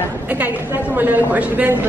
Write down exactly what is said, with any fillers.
Kijk, het lijkt allemaal leuk, maar als je bent